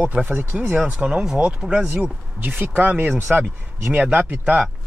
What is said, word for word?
Vai fazer quinze anos que eu não volto pro Brasil, de ficar mesmo, sabe? De me adaptar.